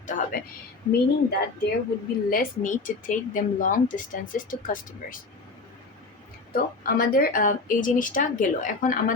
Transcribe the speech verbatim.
করতে হবে, meaning that there would be less need to take them long distances to customers. তো আমাদের এই জিনিসটা গেল। এখন আমাদের